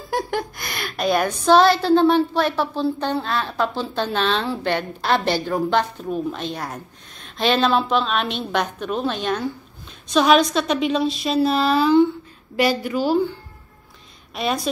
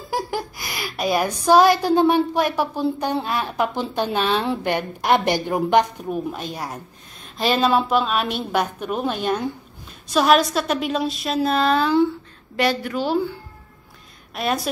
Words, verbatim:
Ayan. So, ito naman po ay papuntang, uh, papunta ng bed, ah, bedroom, bathroom. Ayan. Ayan naman po ang aming bathroom. Ayan. So, halos katabi lang siya ng bedroom. Ayan. So,